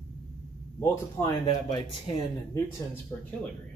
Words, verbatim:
multiplying that by ten newtons per kilogram.